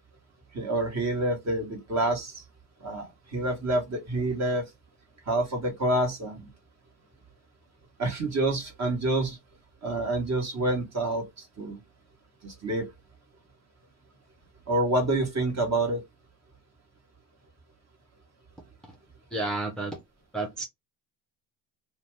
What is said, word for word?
or he left the, the class. Uh, he left left the, he left half of the class and, and just and just uh, and just went out to to sleep. Or what do you think about it? Yeah, that that's